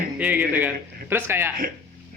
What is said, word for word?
Iya gitu kan. Terus kayak